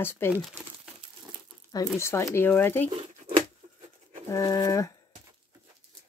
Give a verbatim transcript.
has been opened slightly already. Uh,